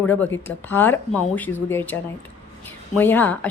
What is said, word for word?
एवढं बघितलं, फार माऊ शिजू द्यायच्या नाहीत. मग ह्या